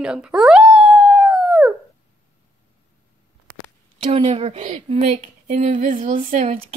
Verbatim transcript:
Um, roar! Don't ever make an invisible sandwich.